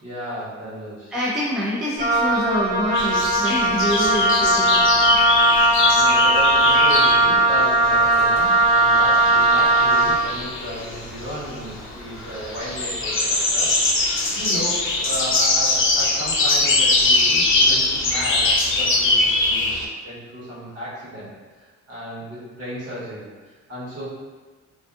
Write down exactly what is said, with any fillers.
Yeah, that was. I think ninety-six was a wow, when zero is picking up. Yeah, that was a day in two thousand nineteen, and that in that movie, Dhanush uh, is learning he is a wildlife photographer. He knows uh, at, at at some time in that movie he went mad because he he went through some accident and with brain surgery, and so